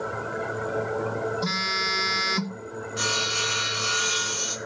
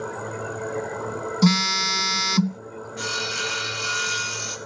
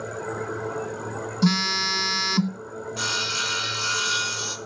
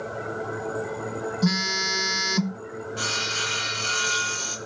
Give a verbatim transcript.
(no speech)